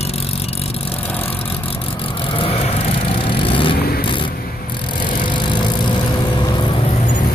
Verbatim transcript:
(no speech)